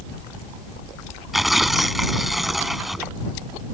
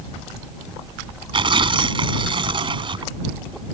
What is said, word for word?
(no speech)